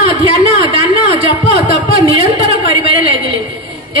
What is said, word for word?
ଧ୍ୟାନ ଦାନ ଜପ ତପ ନିରନ୍ତର କରିବାରେ ଲାଗିଲେ।